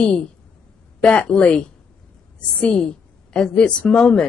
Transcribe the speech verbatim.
see badly, see at this moment.